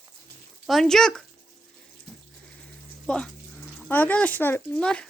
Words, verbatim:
Boncuk. Arkadaşlar bunlar